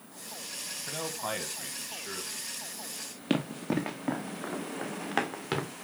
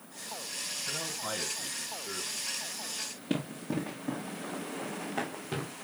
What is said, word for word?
How quiet is it?